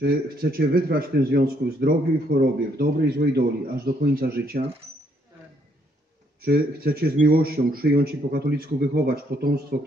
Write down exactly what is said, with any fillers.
Czy chcecie wytrwać w tym związku w zdrowiu i w chorobie, w dobrej i złej doli, aż do końca życia? Czy chcecie z miłością przyjąć i po katolicku wychować potomstwo,